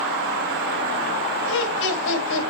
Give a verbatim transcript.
(no speech)